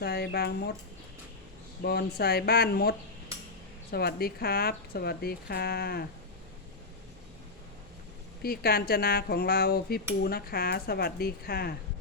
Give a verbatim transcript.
ไซบางมดบอนไซบ้านมดสวัสดีครับสวัสดีค่ะพี่กาญจนาของเราพี่ปูนะคะสวัสดีค่ะ